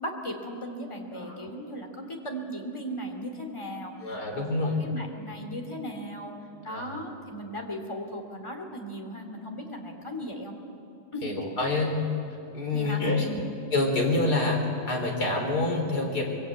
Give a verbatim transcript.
Bắt kịp thông tin với bạn bè, kiểu giống như là, có cái tin diễn viên này như thế nào, À, rồi đúng có cái rồi. bạn này như thế nào. Đó, À. thì mình đã bị phụ thuộc vào nó rất là nhiều ha, mình hông biết là bạn có như vậy hông? Thì cũng có chứ. Vậy Ừm, hả? kiểu kiểu như là, ai mà chả muốn theo kịp